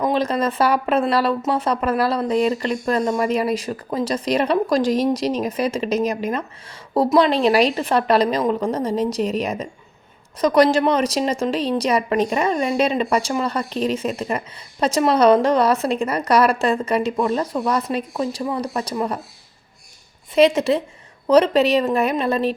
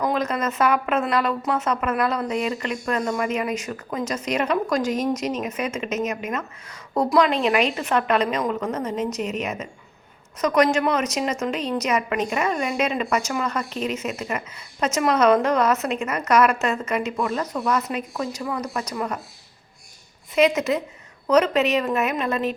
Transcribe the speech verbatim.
உங்களுக்கு அந்த சாப்பிட்றதுனால உப்புமா சாப்பிட்றதுனால அந்த எருக்களிப்பு அந்த மாதிரியான இஷ்யூக்கு கொஞ்சம் சீரகம் கொஞ்சம் இஞ்சி நீங்கள் சேர்த்துக்கிட்டீங்க அப்படின்னா உப்புமா நீங்கள் நைட்டு சாப்பிட்டாலுமே உங்களுக்கு வந்து அந்த நெஞ்சு எரியாது. ஸோ கொஞ்சமாக ஒரு சின்ன துண்டு இஞ்சி ஆட் பண்ணிக்கிறேன். ரெண்டே ரெண்டு பச்சை மிளகா கீரி சேர்த்துக்கிறேன். பச்சை மிளகா வந்து வாசனைக்கு தான், காரத்தை அதுக்காண்டி போடல. ஸோ வாசனைக்கு கொஞ்சமாக வந்து பச்சை மிளகா சேர்த்துட்டு ஒரு பெரிய வெங்காயம் நல்லா நீட்